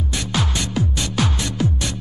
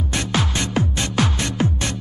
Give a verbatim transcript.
(no speech)